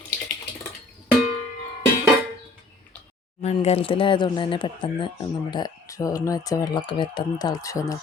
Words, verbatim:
മൺകലത്തിലായതുകൊണ്ട് തന്നെ പെട്ടെന്ന് നമ്മുടെ ചോറിന് വെച്ച വെള്ളമൊക്കെ പെട്ടെന്ന് തിളച്ച് വന്നു.